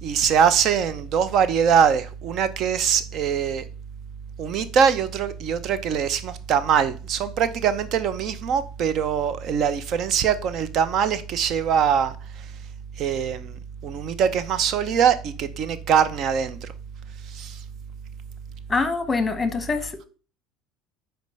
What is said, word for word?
y se hace en dos variedades, una que es eh, humita y, otro, y otra que le decimos tamal. Son prácticamente lo mismo, pero la diferencia con el tamal es que lleva eh, una humita que es más sólida y que tiene carne adentro. Ah, bueno, entonces